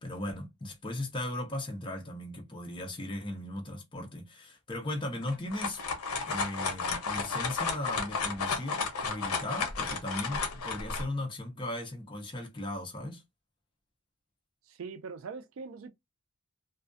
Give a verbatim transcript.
Pero bueno, después está Europa Central también, que podrías ir en el mismo transporte. Pero cuéntame, ¿no tienes eh, licencia de conducir habilitada? Porque también podría ser una opción que vayas en coche alquilado, ¿sabes? Sí, pero ¿sabes qué? No soy